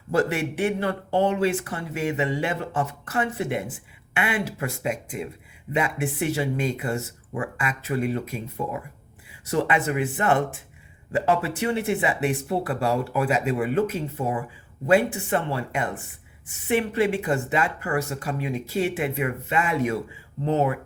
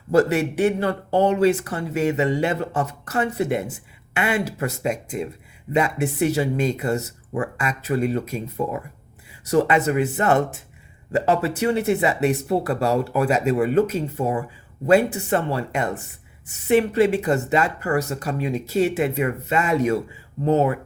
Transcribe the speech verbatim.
but they did not always convey the level of confidence and perspective that decision makers were actually looking for. So as a result, the opportunities that they spoke about or that they were looking for went to someone else simply because that person communicated their value more